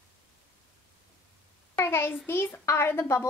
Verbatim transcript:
Alright guys, these are the bubble